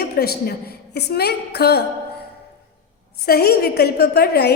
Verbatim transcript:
प्रश्न, इसमें ख सही विकल्प पर राइट